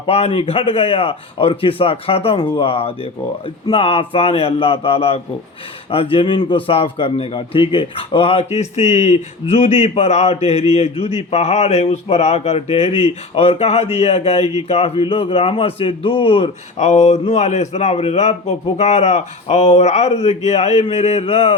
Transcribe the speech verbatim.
पानी घट गया और खिस्सा ख़त्म हुआ। देखो इतना आसान है अल्लाह ताला को ज़मीन को साफ़ करने का, ठीक है। वहाँ किश्ती जूदी पर आ ठहरी, एक जूदी पहाड़ है उस पर आकर ठहरी और कहा दिया गया कि काफ़ी लोग रहमत से दूर, और नूह अलैहिस्सलाम अपने रब को पुकारा और अर्ज़ किया, ऐ मेरे रब